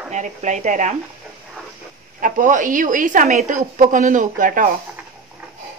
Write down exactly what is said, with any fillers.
ഞാൻ റിപ്ലൈ തരാം. അപ്പോൾ ഈ ഈ സമയത്ത് ഉപ്പൊക്കെ ഒന്ന് നോക്കുക കേട്ടോ.